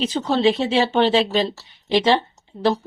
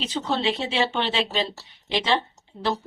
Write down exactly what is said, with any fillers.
কিছুক্ষণ রেখে দেওয়ার পরে দেখবেন এটা একদম